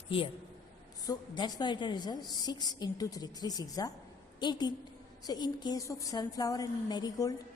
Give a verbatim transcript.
here. So that's why it is a six into three. three six are eighteen. So in case of sunflower and marigold,